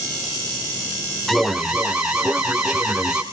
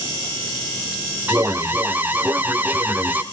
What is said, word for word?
Warning, warning, warning, warning.